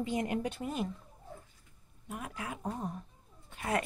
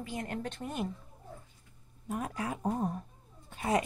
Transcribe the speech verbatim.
be an in-between. Not at all. Okay.